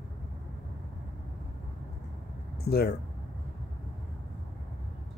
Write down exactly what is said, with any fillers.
There.